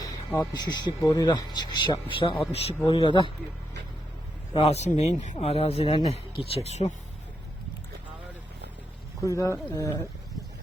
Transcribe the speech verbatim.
altmış üçlük boruyla çıkış yapmışlar. altmışlık boruyla da Rasim Bey'in arazilerine gidecek su. Kuyuda e,